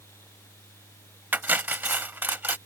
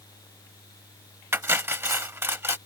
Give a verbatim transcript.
(no speech)